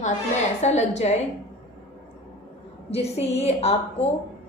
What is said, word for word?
हाथ में ऐसा लग जाए जिससे ये आपको